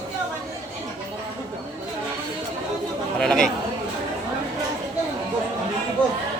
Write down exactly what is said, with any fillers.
Malalaki.